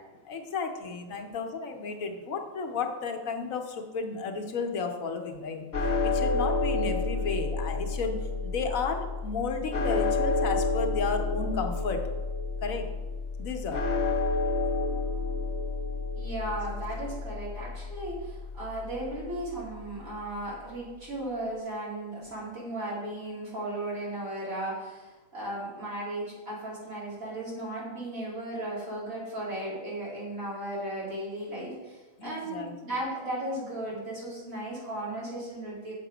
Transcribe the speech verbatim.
Exactly, nine thousand I made it. What the, what the kind of stupid uh, ritual they are following, right? It should not be in every way. Uh, It should, they are molding the rituals as per their own comfort. Correct? These are. Yeah, that is correct. Actually, uh, there will be some uh, rituals and something were being followed in our uh, uh, marriage, our first marriage, that is not being ever uh, forgot for it in our uh, daily life, and Exactly. that that is good. This was nice conversation with you.